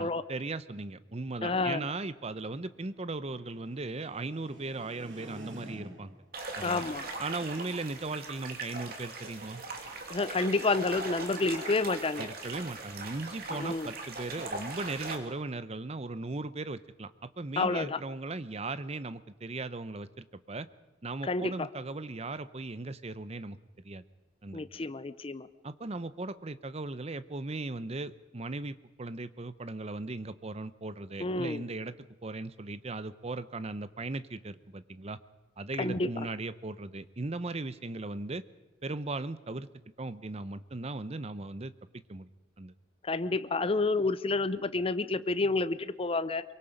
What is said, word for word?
சரியா சொன்னீங்க. உண்மதான். ஆ, ஏன்னா, இப்ப அதுல வந்து பின்தொடர்பவர்கள் வந்து ஐநூறு பேர், ஆயிரம் பேர் அந்த மாரி இருப்பாங்க. அதுல. ஆமா. ஆனா உண்மையில நிஜ வாழ்க்கையில நமக்கு ஐநூறு பேர் தெரியுமா? கண்டிப்பா அந்த அளவுக்கு நண்பர்கள் இருக்கவே மாட்டாங்க. இருக்கவே மாட்டாங்க. மிஞ்சி போனா ம். பத்து பேரு, ரொம்ப நெருங்கிய உறவினர்கள்னா ஒரு நூறு பேர் வச்சுக்கலாம். அப்ப மீதி அவ்வளோதான். இருக்கிறவங்கலாம் யாருன்னே நமக்கு தெரியாதவங்கள வச்சிருக்கப்ப, நாம கண்டிப்பா. போடும் தகவல் யார போய் எங்க சேரும்னே நமக்கு தெரியாது. அந்த நிச்சயமா, நிச்சயமா. அப்ப நம்ம போடக்கூடிய தகவல்கள எப்பவுமே வந்து மனைவி, பு குழந்தை புகைப்படங்கள வந்து இங்க போறோம்ன்னு போடுறது, இல்ல ம். இந்த இடத்துக்கு போறேன்னு சொல்லிட்டு, அது போறதுக்கான அந்த பயணச்சீட்டு இருக்கு பார்த்தீங்களா? அத எடுத்து கண்டிப்பா. முன்னாடியே போடுறது. இந்த மாரி விஷயங்கள வந்து பெரும்பாலும் தவிர்த்துக்கிட்டோம் அப்டின்னா மட்டும் தான் வந்து நாம வந்து தப்பிக்க முடியும். அந்த கண்டிப்பா. அதுவும் ஒரு சிலர் வந்து பார்த்தீங்கன்னா, வீட்ல பெரியவங்கள விட்டுட்டு போவாங்க.